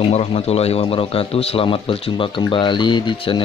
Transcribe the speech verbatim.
Assalamualaikum warahmatullahi wabarakatuh. Selamat berjumpa kembali di channel